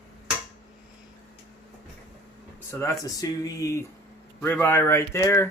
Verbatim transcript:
So that's a sous vide ribeye right there.